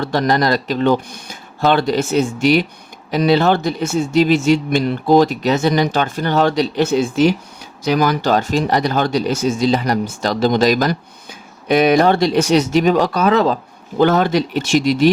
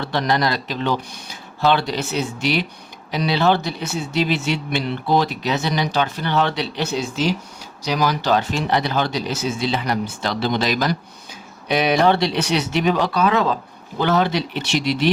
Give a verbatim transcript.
ان انا اركب له هارد اس اس دي، ان الهارد الاس اس دي بيزيد من قوه الجهاز. ان انتوا عارفين الهارد الاس اس دي زي ما انتوا عارفين، ادي الهارد الاس اس دي اللي احنا بنستخدمه دايما. آه الهارد الاس اس دي بيبقى كهرباء، والهارد الاتش دي دي